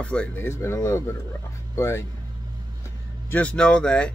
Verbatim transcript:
lately. It's been a little bit of rough, but just know that